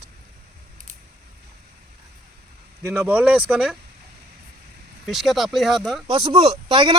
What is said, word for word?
దీన్ని బౌల్లో వేసుకొని ఫిష్కి అయితే అప్లై చేద్దాం. పసుపు తగిన